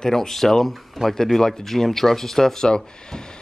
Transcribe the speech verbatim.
they don't sell them like they do like the G M trucks and stuff. So